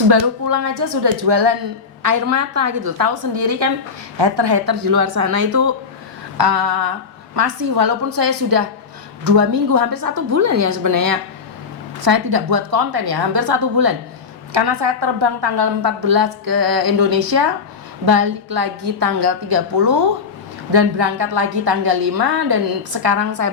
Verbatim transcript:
Baru pulang aja sudah jualan air mata gitu. Tahu sendiri kan hater-hater di luar sana itu uh, masih, walaupun saya sudah dua minggu hampir satu bulan ya sebenarnya saya tidak buat konten ya, hampir satu bulan karena saya terbang tanggal empat belas ke Indonesia, balik lagi tanggal tiga puluh dan berangkat lagi tanggal lima, dan sekarang saya